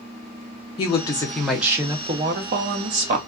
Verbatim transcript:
He looked as if he might shin up the waterfall on the spot.